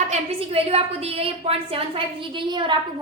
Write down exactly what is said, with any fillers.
MPC की value आपको दी गई है पॉइंट सेवन फाइव दी गई है और आपको